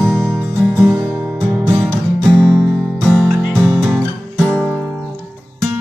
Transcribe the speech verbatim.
(no speech)